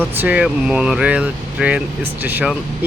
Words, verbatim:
হচ্ছে monorail train station.